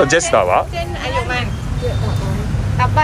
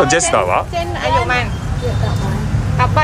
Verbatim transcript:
ジェスターは